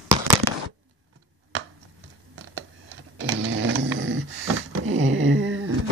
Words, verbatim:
(no speech)